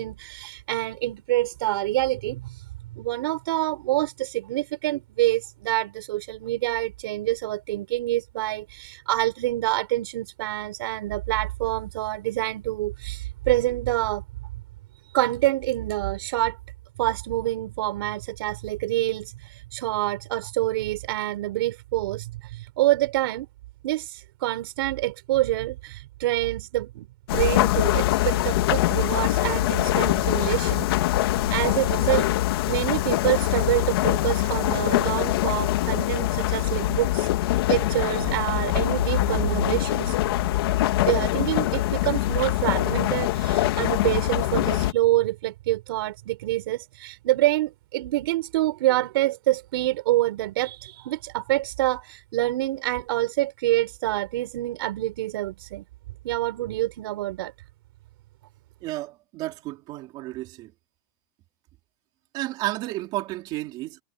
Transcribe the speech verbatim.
and interprets the reality. One of the most significant ways that the social media it changes our thinking is by altering the attention spans, and the platforms are designed to present the content in the short fast moving formats such as like reels, shorts or stories and the brief posts. Over the time, this constant exposure trains the brain to expect the quick rewards and instant stimulation. As a result, many people struggle to focus on the long form content such as like books, lectures or any deep conversations. Yeah, thinking it becomes more fragmented, and the patience for the slow reflective thoughts decreases. The brain it begins to prioritize the speed over the depth, which affects the learning and also it creates the reasoning abilities, I would say. Yeah, what would you think about that? Yeah, that's good point. What did you say? And another important change is